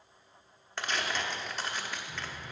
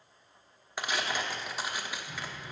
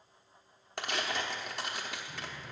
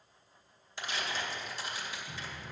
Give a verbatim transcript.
(no speech)